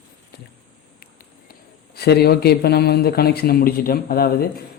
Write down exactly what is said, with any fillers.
சரி, ஓகே. இப்போ நம்ம இந்த கனெக்ஷனை முடிச்சிட்டோம். அதாவது